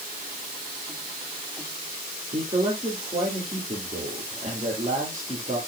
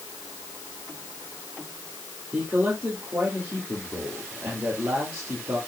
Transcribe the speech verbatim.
He collected quite a heap of gold, and at last he thought